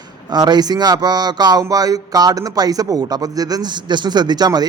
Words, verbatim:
Racing അപ്പോൾ ഒക്കെ ആകുമ്പോൾ ഈ കാർഡിൽ നിന്ന് പൈസ പോകും കേട്ടോ. അപ്പോൾ ഇത് ജസ്റ്റ് ശ്രദ്ധിച്ചാൽ മതി.